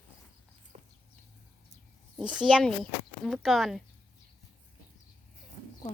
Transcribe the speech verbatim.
นี่เสียมนี่อุปกรณ์